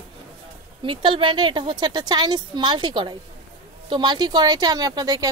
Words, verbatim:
মিত্তল ব্র্যান্ডের এটা হচ্ছে একটা চাইনিজ মাল্টি কড়াই। তো মাল্টি কড়াইটা আমি আপনাদেরকে